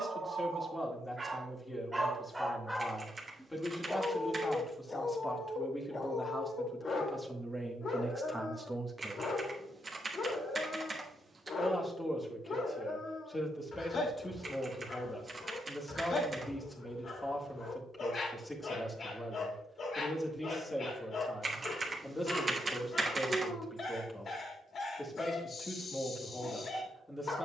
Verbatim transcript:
would serve us well in that time of year when it was fine and dry, but we should have to look out for some spot where we could build a house that would keep us from the rain the next time the storms came. All our stores were kept here, so that the space was too small to hold us, and the smell from the beasts made it far from a fit place for six of us to dwell in, but it was at least safe for a time, and this was of course the first thing to be thought of. The space was too small to hold us, and the smell